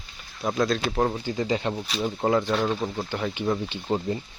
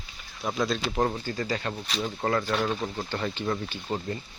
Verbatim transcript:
তো আপনাদেরকে পরবর্তীতে দেখাবো কীভাবে কলার চারা রোপণ করতে হয়, কীভাবে কী করবেন।